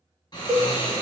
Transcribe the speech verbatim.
(no speech)